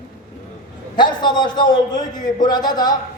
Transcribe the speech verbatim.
Her savaşta olduğu gibi burada da